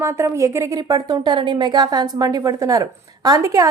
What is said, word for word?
మాత్రం ఎగిరెగిరి పడుతుంటారని mega fans మండిపడుతున్నారు. అందుకే